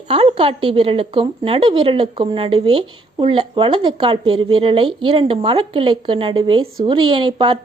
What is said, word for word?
ஆள்காட்டி விரலுக்கும் நடுவிரலுக்கும் நடுவே உள்ள வலது கால் பெருவிரலை இரண்டு மரக்கிளைக்கு நடுவே சூரியனை பார்த்து